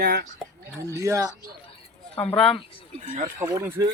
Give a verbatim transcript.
दुन्दिया सामब्राम आरो सावबावदोंसो